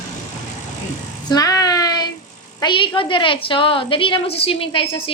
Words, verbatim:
Smile! Tayo ikaw diretso. Dali na, magsiswimming tayo sa